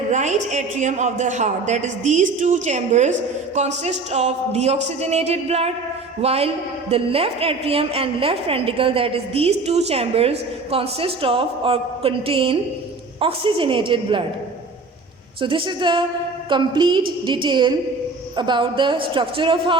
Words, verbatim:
right atrium of the heart. That is, these two chambers consist of deoxygenated blood, while the left atrium and left ventricle, that is, these two chambers consist of or contain oxygenated blood. So this is the complete detail about the structure of heart.